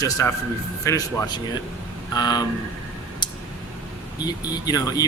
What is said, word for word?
just after we finished watching it. Um, you, you know,